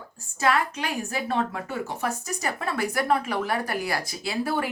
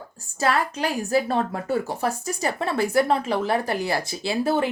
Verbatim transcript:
ஸ்டாக்ல Z not மட்டும் இருக்கும். First step நம்ம இசட் நாட்ல உள்ளார தள்ளியாச்சு. எந்த ஒரு